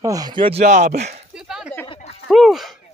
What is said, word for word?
Oh, good job. Who found it? Whew.